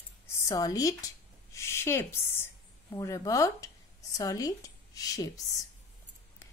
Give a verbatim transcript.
solid shapes. More about solid shapes.